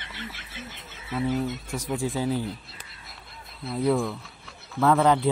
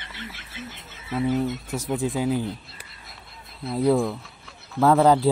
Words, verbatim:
अनि त्यसपछि चाहिँ नि यो बाँदरा